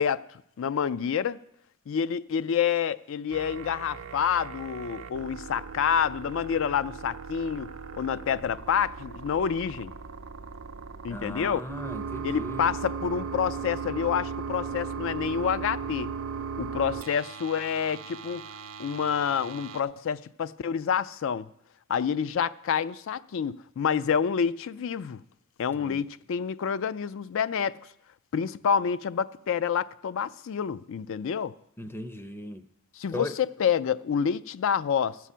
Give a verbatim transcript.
direto na mangueira e ele, ele, é, ele é engarrafado ou ensacado da maneira lá no saquinho ou na Tetra Pak na origem. Entendeu? Ah, ele passa por um processo ali, eu acho que o processo não é nem o H T. O processo é tipo uma, um processo de pasteurização. Aí ele já cai no saquinho. Mas é um leite vivo. É um leite que tem micro-organismos benéficos. Principalmente a bactéria lactobacilo. Entendeu? Entendi. Se você pega o leite da roça